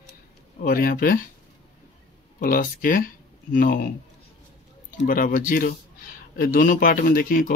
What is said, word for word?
और यहाँ पे प्लस के नौ बराबर जीरो। दोनों पार्ट में देखेंगे